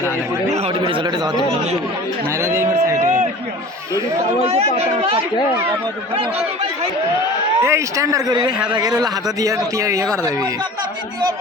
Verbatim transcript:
এই স্ট্যান্ডার্ড করে হাতা করে হাতা দিয়ে ইয়ে করা যাবে।